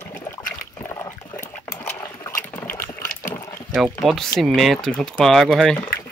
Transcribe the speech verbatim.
É o pó do cimento junto com a água vai